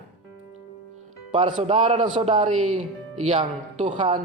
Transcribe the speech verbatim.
Para saudara dan saudari yang Tuhan